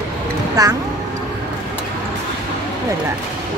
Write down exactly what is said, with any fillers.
Trắng. Vậy là